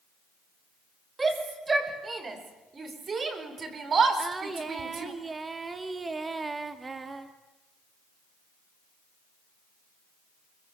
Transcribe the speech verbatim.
Mister Penis, you seem to be lost oh, between yeah, two... yeah, yeah.